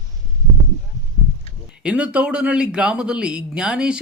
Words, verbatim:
ಇನ್ನು ತೌಡನಹಳ್ಳಿ ಗ್ರಾಮದಲ್ಲಿ ಜ್ಞಾನೇಶ್